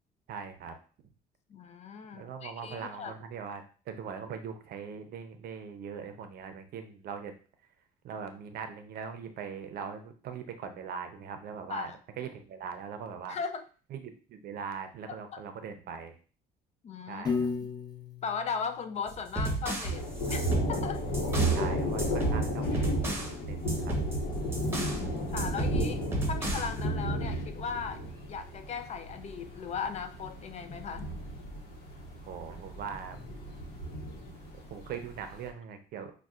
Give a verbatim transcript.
ใช่ครับอืมแล้วก็มองว่าพลังมันค่อนข้างที่ว่าสะดวกแล้วก็ประยุกต์ใช้ได้ได้เยอะในพวกนี้อะไรอย่างเช่นเราจะเราแบบมีนัดอะไรอย่างนี้แล้วต้องรีบไปเราต้องรีบไปก่อนเวลาใช่ไหมครับแล้วแบบว่ามันค่ะก็จะถึงเวลาแล้วแล้วก็แบบว่าไม่หยุดหยุดเวลาแล้วก็เราเราก็เดินไปอืใช่ครัมบแปลว่าเดาว่าคุณโบสส่วนมากชอบเรียนใช่ค่อนค่อนข้างต้องเน้นครับค่ะแล้วอย่างนี้ถ้ามีพลังนั้นแล้วเนี่ยคิดว่าอยากจะแก้ไขอดีตหรือว่าอนาคตยังไงไหมคะโอ้ผมว่าผมเคยดูหนังเรื่องเกี่ยว